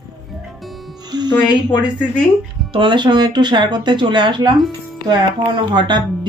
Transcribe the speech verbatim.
তো এই পরিস্থিতি তোমাদের সঙ্গে একটু শেয়ার করতে চলে আসলাম। তো এখন হঠাৎ